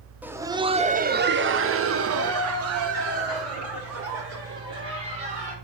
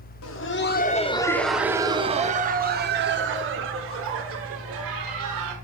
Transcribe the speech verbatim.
(no speech)